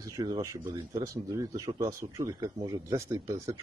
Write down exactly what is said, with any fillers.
Мисля, че и за вас ще бъде интересно да видите, защото аз се очудих как може двеста и петдесет